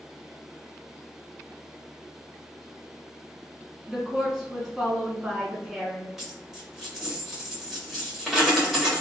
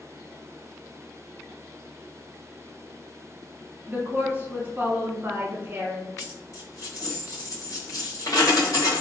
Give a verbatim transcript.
The corpse was followed by the parents.